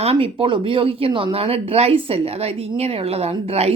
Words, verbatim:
ആം ഇപ്പോൾ ഉപയോഗിക്കുന്ന ഒന്നാണ് ഡ്രൈ സെൽ, അതായത് ഇങ്ങനെയുള്ളതാണ് ഡ്രൈ